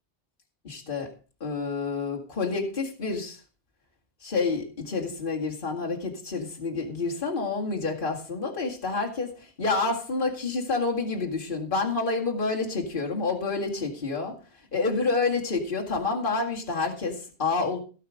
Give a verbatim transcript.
işte e, kolektif bir şey içerisine girsen, hareket içerisine girsen o olmayacak aslında da işte herkes ya aslında kişisel hobi gibi düşün. Ben halayımı böyle çekiyorum, o böyle çekiyor. E, öbürü öyle çekiyor. Tamam da abi işte herkes A